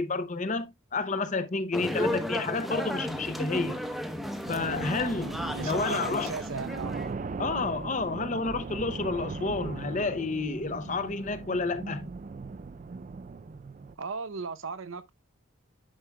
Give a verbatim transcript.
برضه هنا اغلى مثلا اتنين جنيه تلاتة جنيه، حاجات برضه مش مش اللي هي. فهل لو انا رحت اه اه هل لو انا رحت الاقصر ولا اسوان هلاقي الاسعار دي هناك ولا لا؟ اه الاسعار هناك